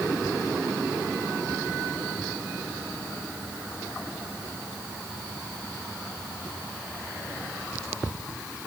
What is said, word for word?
(no speech)